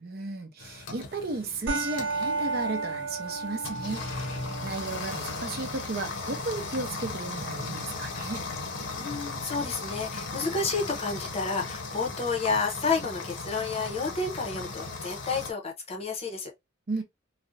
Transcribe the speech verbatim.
うん、やっぱり数字やデータがあると安心しますね。内容が難しいときはどこに気をつけて読めばいいですかね。うん、そうですね。難しいと感じたら、冒頭や最後の結論や要点から読むと全体像がつかみやすいです。うん